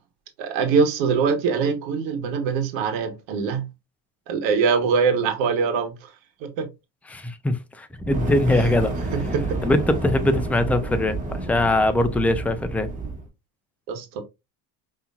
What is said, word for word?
اجي يسطا دلوقتي الاقي كل البنات بتسمع راب، الله، ال- يا مغير الاحوال يا رب. إيه الدنيا يا جدع. طب انت بتحب تسمع إيه طب في الراب؟ عشان برضه ليا شويه في الراب. يا اسطى